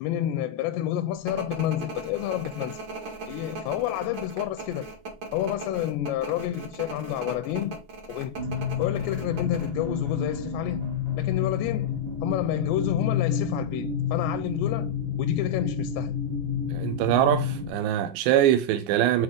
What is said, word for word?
من البنات الموجوده في مصر هي ربة منزل، بتقيدها ربة منزل. هي فهو العادات بتتورث كده. هو مثلا الراجل شايف عنده ولدين وبنت، فيقول لك كده كده البنت هتتجوز وجوزها هيصرف عليها، لكن الولدين هم لما يتجوزوا هم اللي هيصرفوا على البيت، فانا اعلم دول ودي كده كده مش مستاهله. انت تعرف، انا شايف الكلام